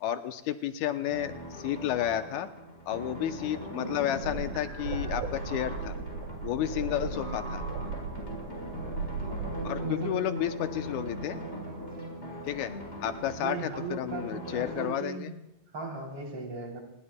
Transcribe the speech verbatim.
और उसके पीछे हमने सीट लगाया था। और वो भी सीट मतलब ऐसा नहीं था कि आपका चेयर था, वो भी सिंगल सोफा था। और क्योंकि वो लोग बीस पच्चीस लोग ही थे, ठीक है, आपका साठ है तो फिर हम चेयर करवा देंगे। हाँ हाँ, ये सही रहेगा।